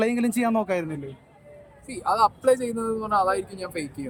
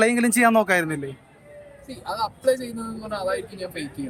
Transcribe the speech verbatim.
Apply ചെയ്യാൻ നോക്കായിരുന്നില്ലേ? അത് apply ചെയ്യുന്നത് അതായിരിക്കും ഞാൻ ഫേക്ക് ചെയ്യുന്നത്.